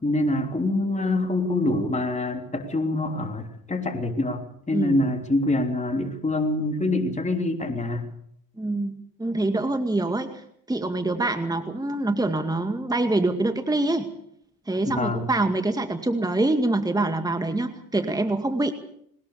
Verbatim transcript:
nên là cũng ờ, không không đủ mà tập trung họ ở các trại dịch được, nên là, Ừ. là chính quyền ờ, địa phương quyết định cho cách ly tại nhà. Ừ. Em thấy đỡ hơn nhiều ấy. Chị có mấy đứa bạn nó cũng nó kiểu nó nó bay về được cái đợt cách ly ấy. Thế xong rồi cũng Vâng. vào mấy cái trại tập trung đấy, nhưng mà thấy bảo là vào đấy nhá, kể cả em có không bị